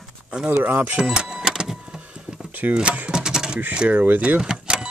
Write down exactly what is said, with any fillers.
another option to to share with you.